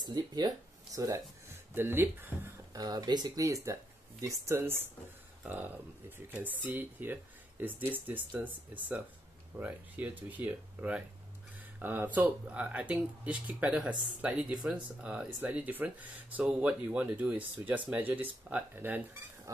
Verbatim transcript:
lip here, so that the lip uh, basically is that distance, um, if you can see here, is this distance itself, right, here to here, right. Uh, so uh, I think each kick pedal has slightly different, uh, it's slightly different. So what you want to do is to just measure this part and then